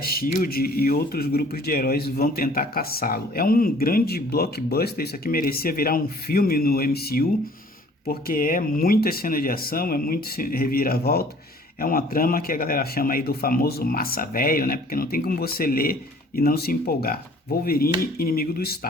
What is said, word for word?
Shield e outros grupos de heróis vão tentar caçá-lo. É um grande blockbuster, isso aqui merecia virar um filme no M C U, porque é muita cena de ação, é muito reviravolta, é uma trama que a galera chama aí do famoso massa velho, né? Porque não tem como você ler e não se empolgar. Wolverine, inimigo do Stark.